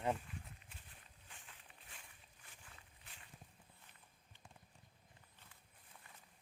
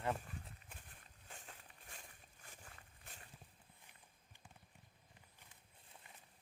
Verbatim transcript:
ครับ